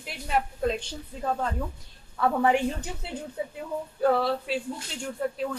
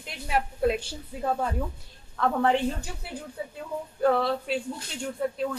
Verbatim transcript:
मैं आपको कलेक्शंस दिखा पा रही हूँ। आप हमारे यूट्यूब से जुड़ सकते हो, फेसबुक से जुड़ सकते हो,